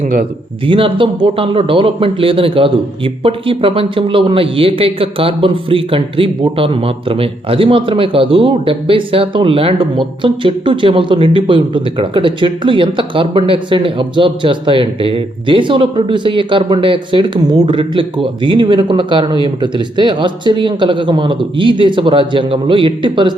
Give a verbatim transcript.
కాదు. దీని అర్థం భూటాన్లో డెవలప్మెంట్ లేదని కాదు. ఇప్పటికీ ప్రపంచంలో ఉన్న ఏకైక కార్బన్ ఫ్రీ కంట్రీ భూటాన్ మాత్రమే. అది మాత్రమే కాదు, డెబ్బై శాతం ల్యాండ్ మొత్తం చెట్టు చేమలతో నిండిపోయి ఉంటుంది. ఇక్కడ ఇక్కడ చెట్లు ఎంత కార్బన్ డైఆక్సైడ్ ని అబ్జార్బ్ చేస్తాయంటే దేశంలో ప్రొడ్యూస్ అయ్యే కార్బన్ డైఆక్సైడ్ కి మూడు రెట్లు ఎక్కువ. దీని వెనుకున్న కారణం ఏమిటో తెలిస్తే ఆశ్చర్యం కలగక మానదు. ఈ దేశపు రాజ్యాంగంలో ఎట్టి పరిస్థితి